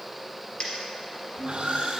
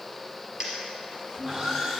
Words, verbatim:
(no speech)